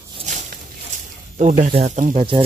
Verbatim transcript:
Udah datang Mbak Jari.